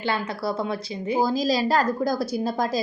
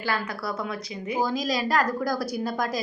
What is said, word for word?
ఎట్లా అంత కోపం వచ్చింది. పోనీలేండి, అది కూడా ఒక చిన్నపాటి